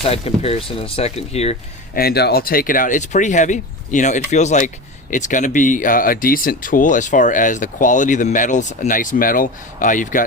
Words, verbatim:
side comparison in a second here, and uh, I'll take it out. It's pretty heavy. You know, it feels like it's going to be uh, a decent tool as far as the quality. The metal's a nice metal. Uh, you've got